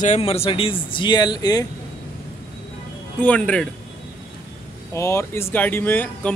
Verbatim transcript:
है Mercedes G L A two hundred और इस गाड़ी में